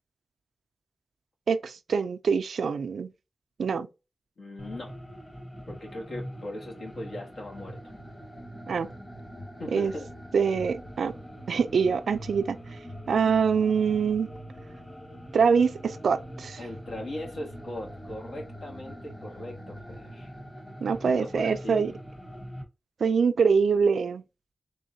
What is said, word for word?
Extentation. No. No, porque creo que por esos tiempos ya estaba muerto. Ah, este. Ah, y yo, ah, chiquita. Um, Travis Scott. El travieso Scott, correctamente correcto, Fer. No puede Punto para ser, ti. soy, soy increíble.